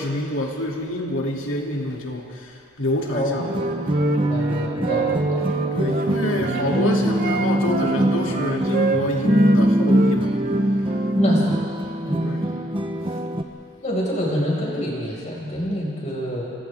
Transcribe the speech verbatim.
英国，所以说英国的一些运动就流传下来了。对，因为好多现在澳洲的人都是英国移民的后裔嘛。那是。那个这个可能跟那个。